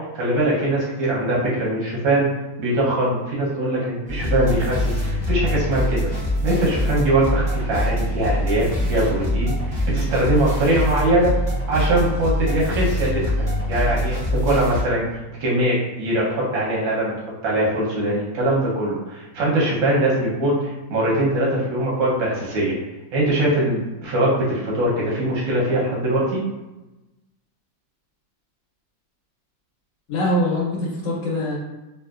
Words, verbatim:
خلي بالك في ناس كتير عندها فكره ان الشوفان بيضخم، في ناس تقول لك ان الشوفان بيخسس، مفيش حاجه اسمها كده. انت الشوفان دي وجبه خفيفه عادي فيها الياف فيها بروتين، بتستخدمها بطريقه معينه عشان خاطر يا تخس يا تتخن، يعني تاكلها مثلا كميه كبيره، تحط عليها لبن، تحط عليها فول سوداني، الكلام ده كله. فانت الشوفان لازم يكون مرتين ثلاثه في يومك وجبه اساسيه. انت شايف ال- في وجبه الفطار كده في مشكله فيها لحد دلوقتي؟ لا، هو وجبة الفطار كده